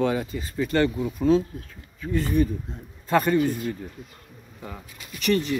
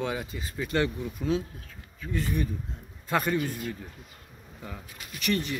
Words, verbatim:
İbarət Ekspertlər qrupunun üzvüdür, fəxri üzvüdür. İkinci,